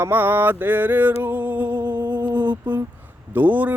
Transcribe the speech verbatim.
আমাদের রূপ দূর